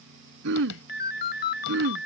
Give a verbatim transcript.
Mm. Mm.